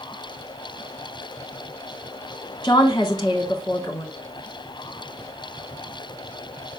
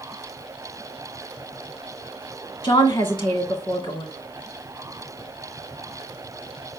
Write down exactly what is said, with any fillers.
John hesitated before going.